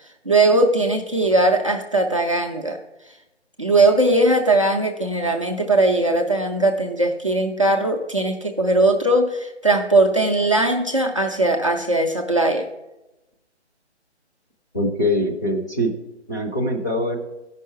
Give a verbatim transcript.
Luego tienes que llegar hasta Taganga. Luego que llegues a Taganga, que generalmente para llegar a Taganga tendrías que ir en carro, tienes que coger otro transporte en lancha hacia, hacia esa playa. Ok, ok, sí, me han comentado